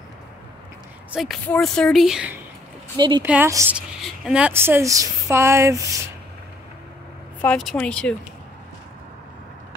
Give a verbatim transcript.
It's like four thirty, maybe past, and that says five, five twenty-two.